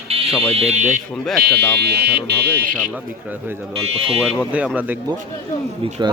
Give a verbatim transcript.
সবাই দেখবে শুনবে, একটা দাম নির্ধারণ হবে, ইনশাআল্লাহ বিক্রয় হয়ে যাবে অল্প সময়ের মধ্যে। আমরা দেখব বিক্রয়